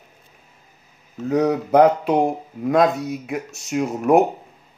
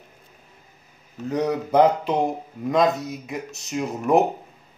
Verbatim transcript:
Le bateau navigue sur l'eau.